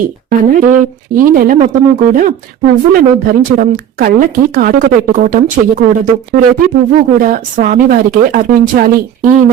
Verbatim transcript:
అలాగే ఈ నెల మొత్తము కూడా పువ్వులను ధరించడం, కళ్ళకి కాటుక పెట్టుకోవటం చెయ్యకూడదు. ప్రతి పువ్వు కూడా స్వామి వారికే అర్పించాలి. ఈ